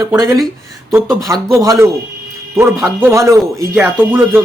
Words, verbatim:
করে গেলি, তোর তো ভাগ্য ভালো, তোর ভাগ্য ভালো। এই যে এতগুলো